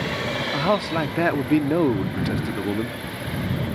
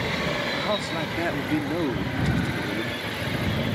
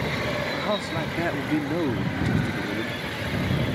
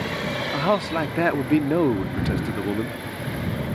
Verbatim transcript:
A house like that would be no, protested the woman.